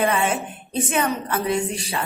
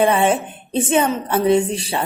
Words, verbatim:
रहा है, इसे हम अंग्रेजी शासन